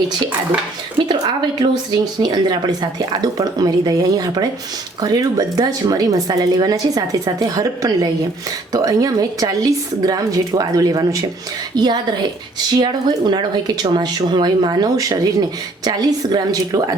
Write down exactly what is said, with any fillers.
છે આદુ મિત્રો આ વેટ લોસ ડ્રિંક્સની અંદર આપણી સાથે આદુ પણ ઉમેરી દઈએ। અહીંયા આપણે ઘરેલું બધા જ મરી મસાલા લેવાના છે, સાથે સાથે હર્બ પણ લઈએ। તો અહીંયા મેં ચાલીસ ગ્રામ જેટલું આદુ લેવાનું છે। યાદ રહે શિયાળો હોય, ઉનાળો હોય કે ચોમાસું હોય, માનવ શરીરને ચાલીસ ગ્રામ જેટલું